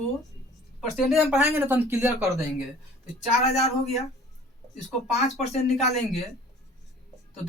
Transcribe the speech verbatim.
Percentage हम पढ़ाएंगे ना तो हम क्लियर कर देंगे। तो चार हजार हो गया, इसको पाँच परसेंट निकालेंगे तो